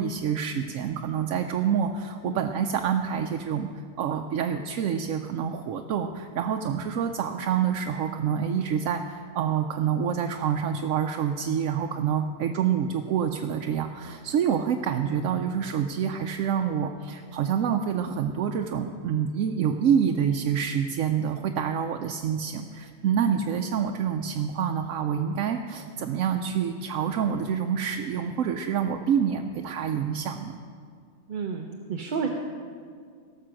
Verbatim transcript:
一些时间，可能在周末我本来想安排一些这种呃比较有趣的一些可能活动，然后总是说早上的时候可能哎一直在呃可能窝在床上去玩手机，然后可能哎中午就过去了这样，所以我会感觉到就是手机还是让我好像浪费了很多这种嗯有意义的一些时间的，会打扰我的心情。嗯，那你觉得像我这种情况的话，我应该怎么样去调整我的这种使用，或者是让我避免被它影响呢？嗯，你说的